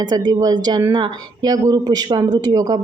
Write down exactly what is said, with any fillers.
दिवस ज्यांना या गुरुपुष्पामृत योगा